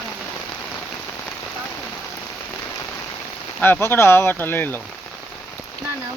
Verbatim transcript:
હા પકડો, આવા તો લઈ લો. ના ના